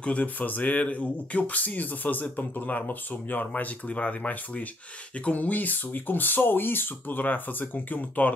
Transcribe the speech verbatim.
o que eu devo fazer, o que eu preciso de fazer para me tornar uma pessoa melhor, mais equilibrada e mais feliz. E como isso, e como só isso poderá fazer com que eu me torne